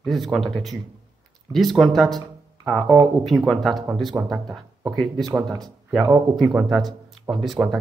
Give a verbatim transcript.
This is contactor two. These contacts are all open contact on this contactor. Okay, this contact, they are all open contact on this contactor.